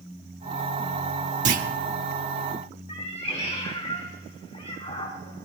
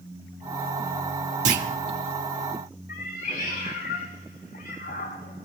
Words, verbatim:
(no speech)